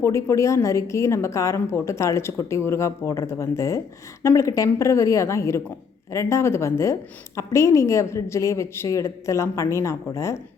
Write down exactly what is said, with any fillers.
பொடி பொடியாக நறுக்கி நம்ம காரம் போட்டு தாளித்து கொட்டி ஊறுகாய் போடுறது வந்து நம்மளுக்கு டெம்பரவரியாக தான் இருக்கும். ரெண்டாவது வந்து அப்படியே நீங்கள் ஃப்ரிட்ஜிலே வச்சு எடுத்துலாம் பண்ணினா கூட